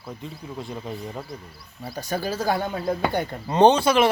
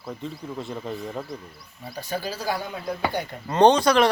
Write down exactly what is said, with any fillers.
काय दीड किलो कशाला काय याला केलं? आता सगळंच घाला म्हटलं मी काय करणार? मऊ सगळं